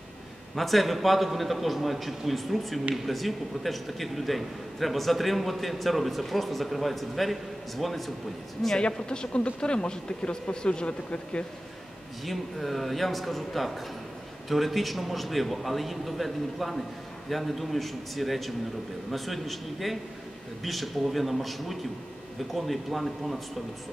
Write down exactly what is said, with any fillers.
На цей випадок вони також мають чітку інструкцію, мою вказівку про те, що таких людей треба затримувати. Це робиться просто, закриваються двері, дзвониться в поліцію. Ні, Все. я про те, що кондуктори можуть такі розповсюджувати квитки. Їм, я вам скажу так, теоретично можливо, але їм доведені плани, я не думаю, що ці речі вони робили. На сьогоднішній день більше половина маршрутів виконує плани понад сто відсотків.